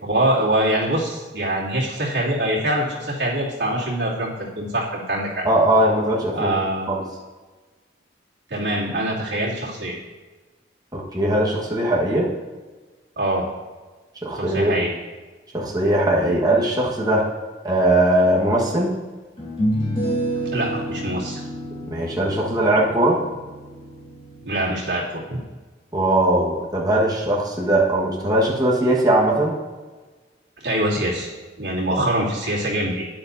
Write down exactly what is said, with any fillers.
هو هو يعني بُص، يعني هي شخصية خيالية هي فعلًا شخصية خيالية بس ما اتعملش منها أفلام كرتون صح، أنت عندك حق. آه، آه، هي ما اتعملتش أفلام آآ خالص. تمام، أنا تخيّلت شخصية. أوكي، هل الشخصية دي حقيقية؟ آه، شخصية شخصية حقيقية. شخصية حقيقية، هل الشخص ده آآ ممثل؟ لأ، مش ممثل. ماشي، هل الشخص ده لاعب كورة؟ لأ، مش لاعب كورة. واو! طب هل الشخص ده أو مش طب هل الشخص ده سياسي عامةً؟ أيوه سياسي، يعني مؤخرًا في السياسة جامد يعني.